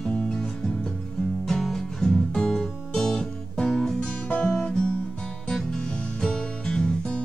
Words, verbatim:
(no speech)